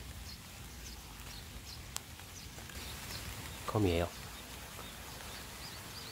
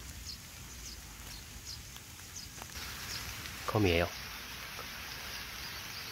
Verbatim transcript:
컴이에요.